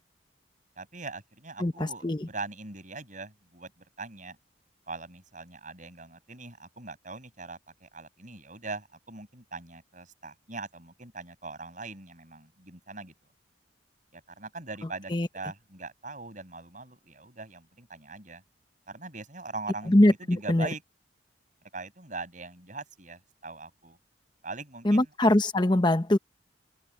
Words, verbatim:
Tapi ya akhirnya Mmm, aku pasti. beraniin diri aja buat bertanya, kalau misalnya ada yang nggak ngerti nih, aku nggak tahu nih cara pakai alat ini, ya udah aku mungkin tanya ke stafnya atau mungkin tanya ke orang lain yang memang di sana gitu. Ya karena kan daripada Oke. kita nggak tahu dan malu-malu, ya udah yang penting tanya aja. Karena biasanya Iya, orang-orang di bener situ bener juga bener. baik, mereka itu nggak ada yang jahat sih ya setahu aku. Paling Memang mungkin harus saling membantu.